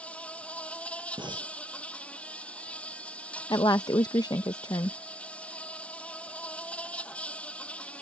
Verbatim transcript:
At last it was Grushenka's turn.